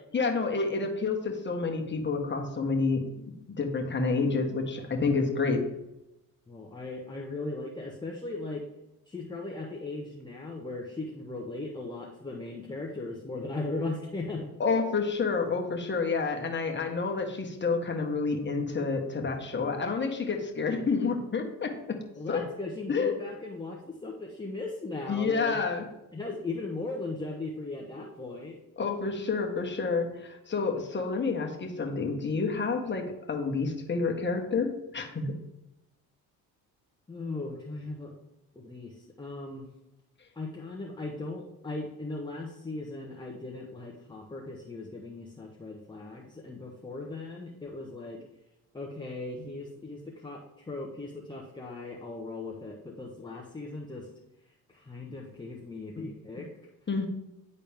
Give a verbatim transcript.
Yeah, no, it, it appeals to so many people across so many different kind of ages, which I think is great. Well, I I really like that, especially like she's probably at the age now where she can relate a lot to the main characters more than either of us can. Oh, for sure. Oh, for sure. Yeah. And I, I know that she's still kind of really into to that show. I don't think she gets scared anymore. Well, that's So, good. She can go back and watch the stuff that she missed now. Like yeah. it has even more longevity for you at that point. Oh, for sure, for sure. So, so let me ask you something. Do you have like a least favorite character? Oh, do I have a least? Um, I kind of I don't I in the last season I didn't like Hopper because he was giving me such red flags, and before then it was like, okay, he's he's the cop trope, he's the tough guy, I'll roll with it. But this last season just kind of gave me the ick.